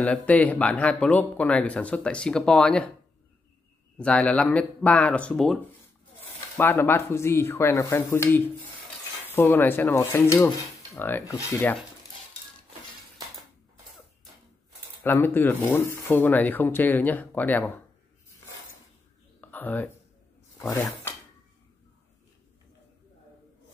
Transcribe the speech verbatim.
L F T bản hai Pro, con này được sản xuất tại Singapore nhé. Dài là năm mét ba, đọt số bốn. Bát là bát Fuji, khoen là khoen Fuji. Phôi con này sẽ là màu xanh dương. Đấy, cực kỳ đẹp. năm mét bốn đọt bốn. Phôi con này thì không chê được nhá, quá đẹp không? Đấy, quá đẹp.